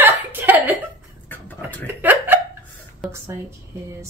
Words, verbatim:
Kenneth. Compadre. Looks like his